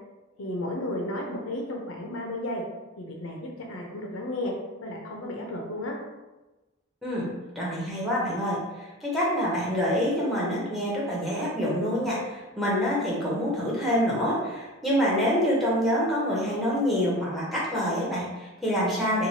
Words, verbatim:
Thì mỗi người nói một ý trong khoảng ba mươi giây, thì việc này giúp cho ai cũng được lắng nghe, với lại không có bị áp lực luôn á. Ừm, trò này hay quá bạn ơi. Cái cách mà bạn gợi ý cho mình á, nghe rất là dễ áp dụng luôn á nha. Mình á, thì cũng muốn thử thêm nữa. Nhưng mà nếu như trong nhóm có người hay nói nhiều hoặc là cắt lời á bạn, thì làm sao để